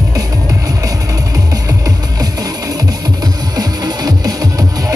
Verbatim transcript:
(no speech)